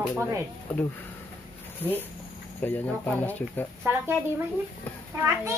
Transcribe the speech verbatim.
Favorit. Aduh. Ini kayaknya panas juga. Salahnya di mana? Lewati.